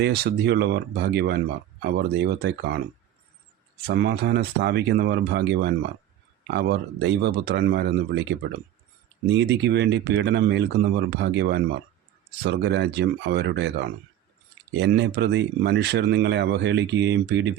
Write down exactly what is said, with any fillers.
ഹൃദയശുദ്ധിയുള്ളവർ ഭാഗ്യവാന്മാർ, അവർ ദൈവത്തെ കാണും. സമാധാനം സ്ഥാപിക്കുന്നവർ ഭാഗ്യവാന്മാർ, അവർ ദൈവപുത്രന്മാരെന്ന് വിളിക്കപ്പെടും. നീതിക്ക് വേണ്ടി പീഡനം ഏൽക്കുന്നവർ ഭാഗ്യവാന്മാർ, സ്വർഗരാജ്യം അവരുടേതാണ്. എന്നെ പ്രതി മനുഷ്യർ നിങ്ങളെ അവഹേളിക്കുകയും പീഡിപ്പിക്കുകയും